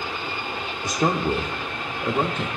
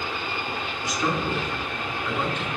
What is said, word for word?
To start with, I'd like to